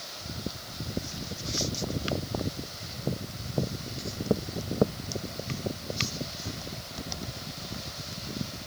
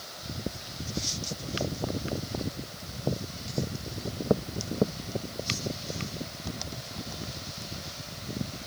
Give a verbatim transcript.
(no speech)